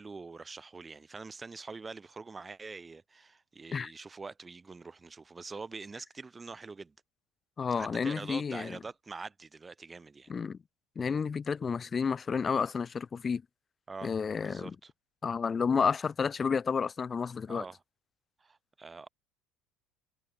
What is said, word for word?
ورشحوا لي يعني، فانا مستني صحابي بقى اللي بيخرجوا معايا ي- ي- يشوفوا وقت وييجوا نروح نشوفه. بس هو بي... الناس كتير بتقول ان هو حلو جدا، اه حتى في لان ايرادات في ده ايرادات معدي دلوقتي جامد يعني. مم. لان في ثلاث ممثلين مشهورين قوي اصلا اشتركوا فيه. اه اه بالظبط. آه، اللي هم اشهر ثلاث شباب يعتبر اصلا في مصر دلوقتي. اه آه،